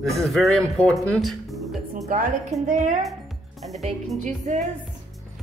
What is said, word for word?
This is very important. We've got some garlic in there and the bacon juices.